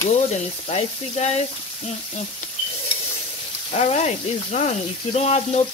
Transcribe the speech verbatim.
good and spicy, guys. Mm-mm. All right, it's done. If you don't have no